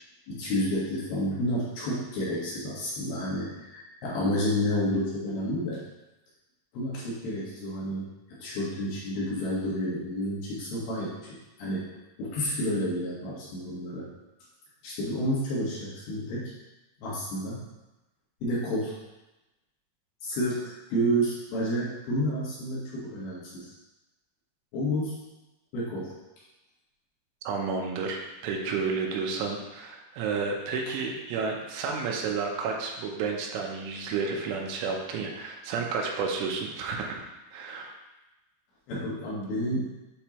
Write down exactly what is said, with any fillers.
iki yüz metre falan bunlar çok gereksiz aslında, hani, ya, amacın ne olduğu çok önemli de bunlar çok gereksiz. O, hani, ya, tişörtün içinde güzel duruyor, omuzun çıksın falan yapacak. Hani, otuz kiloyla bile yaparsın bunları. İşte bir omuz çalışacaksın bir tek aslında. Bir de kol, sırt, göğüs, bacak bunlar aslında çok önemsiz. Omuz ve kol. Tamamdır. Peki öyle diyorsan. Ee, peki ya sen mesela kaç bu bench'ten yüzleri falan şey yaptın ya. Sen kaç basıyorsun? Abi benim